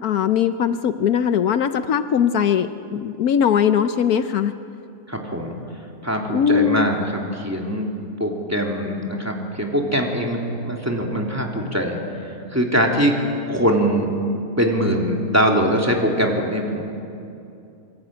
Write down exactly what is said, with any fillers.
อ่า มีความสุขไหมนะคะ หรือว่าน่าจะภาคภูมิใจ อ ไม่น้อยเนาะ ใช่ไหมคะ? ครับผม ภาคภูอืมิใจมากม นะครับ เขียนโปรแกรมนะครับ เขียนโปรแกรมเองมัน มันสนุก มันภาคภูมิใจ คือการที่คนเป็น หมื่น ดาวน์โหลดแล้วใช้โปรแกรมผมเนี่ย